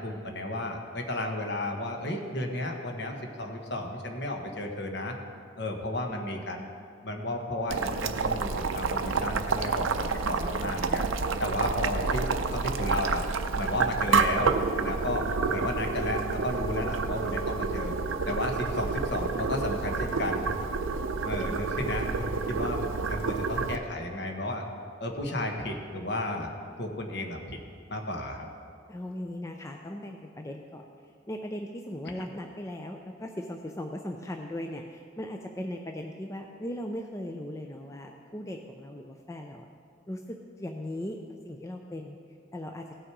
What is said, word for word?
ดูกันเนี่ยว่าในตารางเวลาว่าเฮ้ยเดือนเนี้ยวันเนี้ยสิบสอง สิบสองฉันไม่ออกไปเจอเธอนะเออเพราะว่ามันมีการมันว่าเพราะว่าอย่างเช่นข้อมูลของเรามีการเชื่อมต่อกันเนี่ยแต่ว่าพอที่ข้อมูลของเราเหมือนว่ามาเจอแล้วแล้วก็เหมือนว่านัดกันแล้วแล้วก็รู้แล้วว่าวันนี้ต้องมาเจอแต่ว่าสิบสอง สิบสองเราก็สำคัญเช่นกันเออทีนี้คิดว่ามันควรจะต้องแก้ไขยังไงเพราะว่าเออผู้ชายผิดหรือว่าตัวคนเองอะผิดมากกว่าเอางี้นะคะต้องแบ่งเป็นประเด็นก่อนในประเด็นที่สมมติว่ารับนัดไปแล้วแล้วก็สิบสอง สิบสองก็สำคัญด้วยเนี่ยมันอาจจะเป็นในประเด็นที่ว่าเฮ้ยเราไม่เคยรู้เลยเนาะว่าคู่เดทของเราหรือว่าแฟนเรารู้สึกอย่างนี้กับสิ่งที่เราเป็นแต่เราอาจจะ